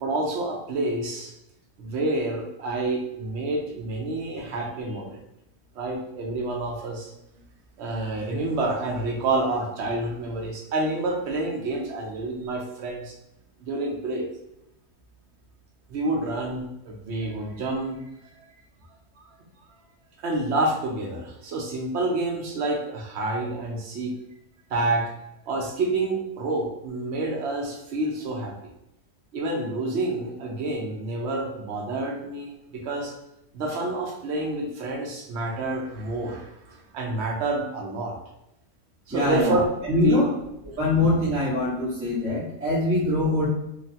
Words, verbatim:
but also a place where I made many happy moments. Right, every one of us uh, remember and recall our childhood memories. I remember playing games as well with my friends during breaks. We would run, we would jump, and laugh together. So simple games like hide and seek, tag, or skipping rope made us feel so happy. Even losing a game never bothered me because the fun of playing with friends mattered more and mattered a lot. So Yeah, yeah. therefore, And you know, we one more thing I want to say that as we grow old,